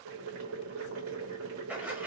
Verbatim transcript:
(no speech)